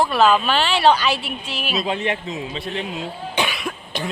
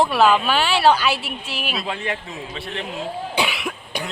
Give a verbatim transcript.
พวกเหรอไม่เราไอจริงๆนึกว่าเรียกหนูไม่ใช่เรียกมุก